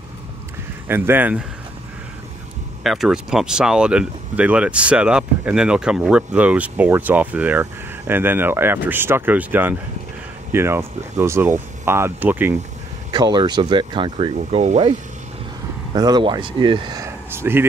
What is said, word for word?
and then after it's pumped solid, and they let it set up, and then they'll come rip those boards off of there. And then after stucco's done, you know, those little odd looking colors of that concrete will go away. And otherwise, it, he